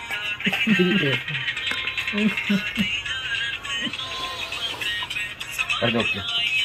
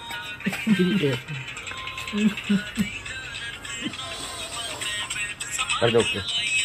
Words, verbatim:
कर दो।